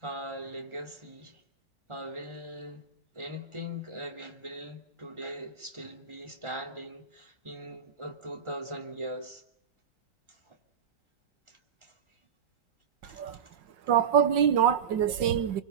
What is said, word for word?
Uh, legacy. Uh, will anything uh, we build today still be standing in uh, two thousand years? Probably not in the same way.